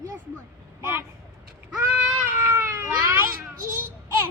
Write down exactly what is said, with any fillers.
Yes, boy. That's Y E S.